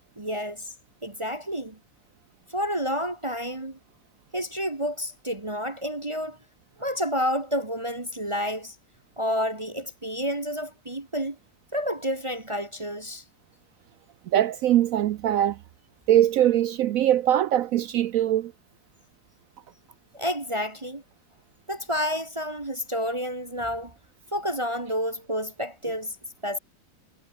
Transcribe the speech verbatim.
Yes, exactly. For a long time, history books did not include much about the women's lives or the experiences of people from a different cultures. That seems unfair. Their stories should be a part of history too. Exactly. That's why some historians now focus on those perspectives specifically.